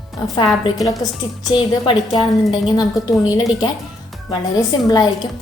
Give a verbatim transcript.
ഫാബ്രിക്കിലൊക്കെ stitch ചെയ്ത് പഠിക്കുകയാണെന്നുണ്ടെങ്കിൽ നമുക്ക് തുണിയിലടിക്കാൻ വളരെ സിമ്പിളായിരിക്കും.